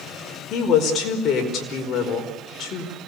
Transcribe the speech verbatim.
He was too big to be little, too